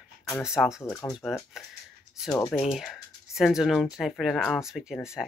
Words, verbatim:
and the salsa that comes with it. So it'll be Sins Unknown tonight for dinner, and I'll speak to you in a sec.